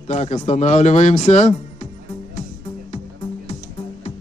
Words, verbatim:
Так, останавливаемся.